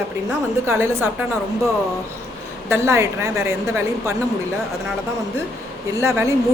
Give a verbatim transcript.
அப்படின்னா வந்து காலையில் சாப்பிட்டா நான் ரொம்ப டல்லாகிடுறேன், வேறு எந்த வேலையும் பண்ண முடியல. அதனால தான் வந்து எல்லா வேலையும்